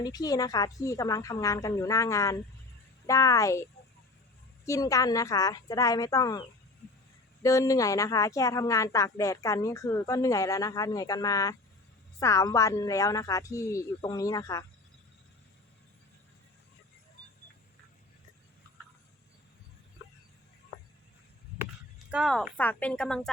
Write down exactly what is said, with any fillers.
พี่ๆนะคะที่กำลังทำงานกันอยู่หน้างานได้กินกันนะคะจะได้ไม่ต้องเดินเหนื่อยนะคะแค่ทำงานตากแดดกันนี่คือก็เหนื่อยแล้วนะคะเหนื่อยกันมาสามวันแล้วนะคะที่อยู่ตรงนี้นะคะก็ฝากเป็นกำลังใจ